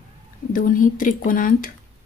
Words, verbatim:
दोन्ही त्रिकोणांत